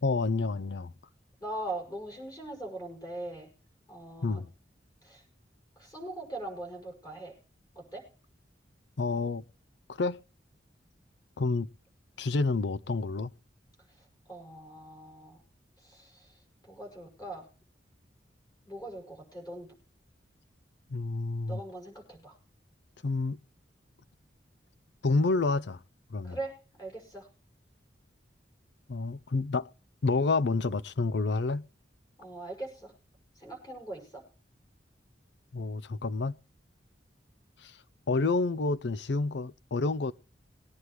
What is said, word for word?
어, 안녕, 안녕. 나 너무 심심해서 그런데, 어, 음, 스무고개를 한번 해볼까 해. 어때? 어, 그래? 그럼 주제는 뭐 어떤 걸로? 어, 뭐가 좋을까? 뭐가 좋을 것 같아? 넌, 너 음, 한번 생각해봐. 좀 동물로 하자, 그러면. 그래, 알겠어. 어, 그럼 나, 너가 먼저 맞추는 걸로 할래? 어, 알겠어. 생각해놓은 거 있어? 어, 잠깐만. 어려운 거든 쉬운 거, 어려운 거